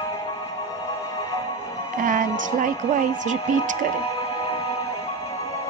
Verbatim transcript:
And likewise repeat करें।